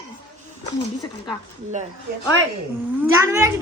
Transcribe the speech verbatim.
मुंडी सकन का ले ओए जानवर